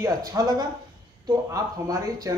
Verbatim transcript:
अच्छा लगा तो आप हमारे चैनल